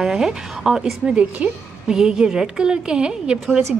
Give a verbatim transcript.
आया है। और इसमें देखिए ये ये रेड कलर के हैं, ये थोड़े से